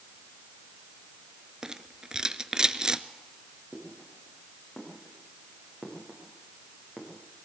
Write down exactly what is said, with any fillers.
(no speech)